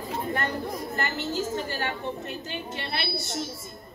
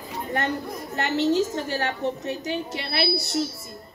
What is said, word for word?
la, la ministre de la Propriété, Keren Chouti.